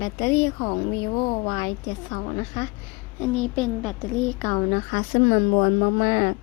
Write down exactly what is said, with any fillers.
แบตเตอรี่ของ vivo วาย เจ็ดสิบสอง นะคะอันนี้เป็นแบตเตอรี่เก่านะคะซึ่งมันบวมมากๆ